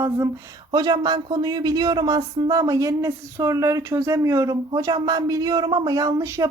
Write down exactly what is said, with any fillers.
lazım. Hocam ben konuyu biliyorum aslında ama yeni nesil soruları çözemiyorum. Hocam ben biliyorum ama yanlış yapıyorum.